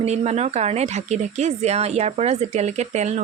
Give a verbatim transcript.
মিনিটমানৰ কাৰণে ঢাকি ঢাকি ইয়াৰ পৰা যেতিয়ালৈকে তেল